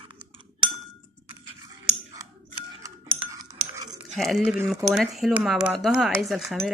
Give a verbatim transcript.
هقلب المكونات حلو مع بعضها. عايزه الخميره